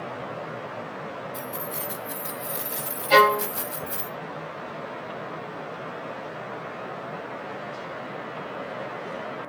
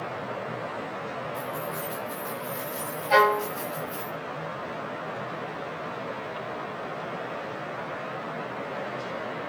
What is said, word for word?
(no speech)